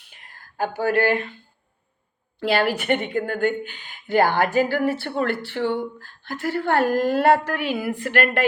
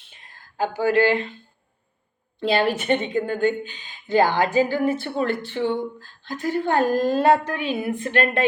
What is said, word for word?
അപ്പോൾ ഒരു ഞാൻ വിചാരിക്കുന്നത് രാജൻ്റെ ഒന്നിച്ച് കുളിച്ചു, അതൊരു വല്ലാത്തൊരു ഇൻസിഡൻ്റ്